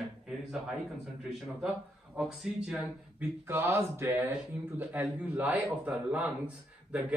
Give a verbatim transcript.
Here is a high concentration of the oxygen because that into the alveoli of the lungs the